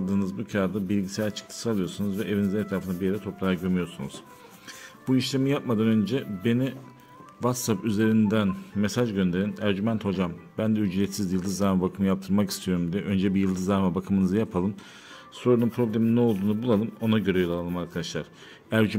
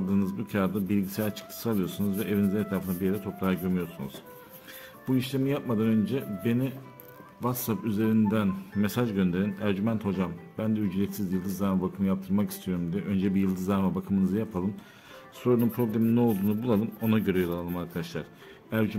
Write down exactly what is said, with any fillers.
aldığınız bu kağıdı bilgisayar çıktısı alıyorsunuz ve evinizin etrafında bir yere toprağa gömüyorsunuz. Bu işlemi yapmadan önce beni WhatsApp üzerinden mesaj gönderin. Ercüment hocam, ben de ücretsiz yıldızlarma bakımı yaptırmak istiyorum diye. Önce bir yıldızlarma bakımınızı yapalım. Sorunun, problemin ne olduğunu bulalım, ona göre yol alalım arkadaşlar. Ercüment